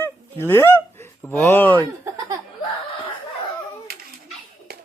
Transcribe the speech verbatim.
কিলে বই